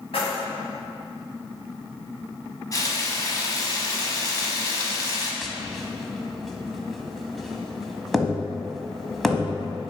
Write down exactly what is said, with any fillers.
(no speech)